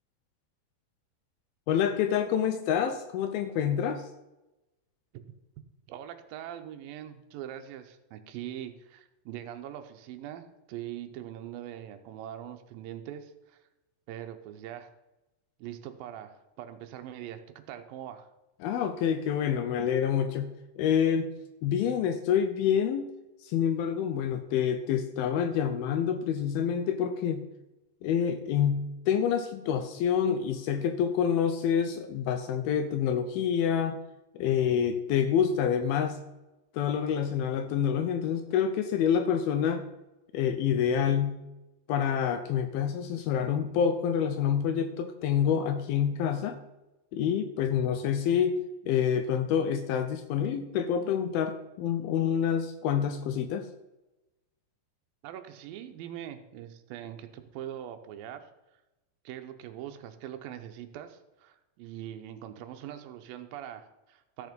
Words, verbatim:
Hola, ¿qué tal? ¿Cómo estás? ¿Cómo te encuentras? Hola, ¿qué tal? Muy bien, muchas gracias. Aquí llegando a la oficina, estoy terminando de acomodar unos pendientes, pero pues ya listo para, para empezar mi día. ¿Tú qué tal? ¿Cómo va? Ah, ok, qué bueno, me alegro mucho. Eh, bien, estoy bien. Sin embargo, bueno, te, te estaba llamando precisamente porque eh, en- tengo una situación y sé que tú conoces bastante de tecnología, eh, te gusta además todo lo relacionado a la tecnología, entonces creo que sería la persona eh, ideal para que me puedas asesorar un poco en relación a un proyecto que tengo aquí en casa. Y pues no sé si eh, de pronto estás disponible. Te puedo preguntar un- unas cuantas cositas. Claro que sí, dime, este, en qué te puedo apoyar, qué es lo que buscas, qué es lo que necesitas y encontramos una solución para, para